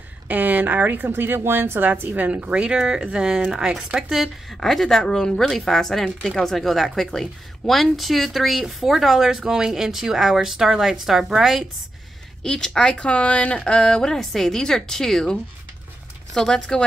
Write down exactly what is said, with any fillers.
And I already completed one, so that's even greater than I expected. I did that run really fast. I didn't think I was gonna go that quickly. One, two, three, four dollars going into our Starlight Star Brights. Each icon, uh, what did I say? These are two. So let's go